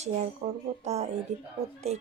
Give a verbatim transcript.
share করব তা edit করতে